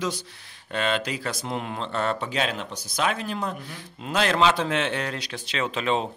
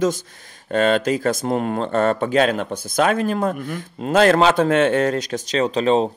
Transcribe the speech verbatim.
tai, kas mums pagerina pasisavinimą. Mhm. Na ir matome, reiškia, čia jau toliau